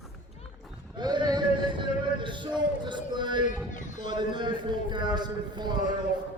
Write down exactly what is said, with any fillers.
Ladies and gentlemen, the short display by the No Fault Garrison follow